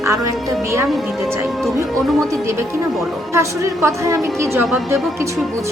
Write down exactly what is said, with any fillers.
আরো একটা বিয়ে আমি দিতে চাই, তুমি অনুমতি দেবে কিনা বলো। শাশুড়ির কথায় আমি কি জবাব দেব কিছুই বুঝি